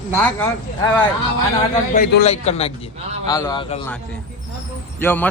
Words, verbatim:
ના કર ભાઈ તું લાઈક કરી નાખજે. હાલો આગળ નાખશે જો.